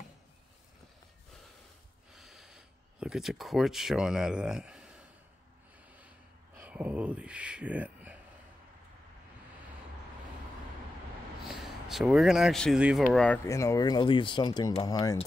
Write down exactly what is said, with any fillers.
Look at the quartz showing out of that. Holy shit. So we're gonna actually leave a rock, you know, we're gonna leave something behind.